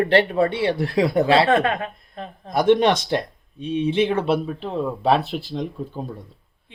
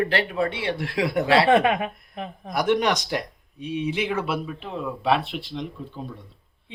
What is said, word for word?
Dead body ಅದು rat. ಅದನ್ನು ಅಷ್ಟೇ ಈ ಇಲಿಗಳು ಬಂದ್ಬಿಟ್ಟು ಬ್ಯಾಂಡ್ ಸ್ವಿಚ್ನಲ್ಲಿ ಕೂತ್ಕೊಂಡ್ಬಿಡೋದು.